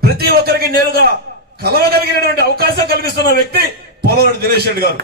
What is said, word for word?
ప్రతి ఒక్కరికి నేరుగా కలవగలిగినటువంటి అవకాశం కల్పిస్తున్న వ్యక్తి పోలవరం దినేష్ రెడ్డి గారు.